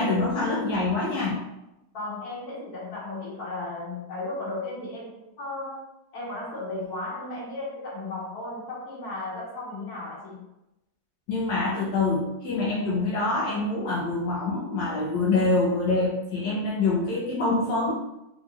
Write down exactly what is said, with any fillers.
Đừng có pha lớp dày quá nha. Vâng, em sẽ chỉ dặn dặn một ít gọi là ấy thôi. Còn đầu tiên thì em ờ, em còn đang sợ dày quá, nhưng mà em nghĩ em sẽ dặn một vòng thôi. Sau khi mà dặn xong thì như nào hả chị? Nhưng mà từ từ, khi mà em dùng cái đó, em muốn mà vừa mỏng mà lại vừa đều vừa đẹp thì em nên dùng cái cái bông phấn.